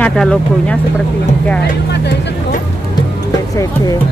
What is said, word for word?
Ada logonya seperti ini guys. P C D.